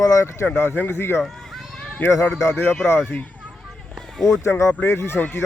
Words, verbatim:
ਵਾਲਾ ਇੱਕ ਝੰਡਾ ਸਿੰਘ ਸੀਗਾ ਜਿਹੜਾ ਸਾਡੇ ਦਾਦੇ ਦਾ ਭਰਾ ਸੀ। ਉਹ ਚੰਗਾ ਪਲੇਅਰ ਸੀ ਸੌਂਚੀ ਦਾ।